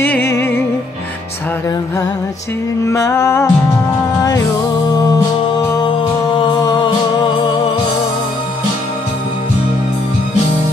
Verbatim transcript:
사랑하지 마요.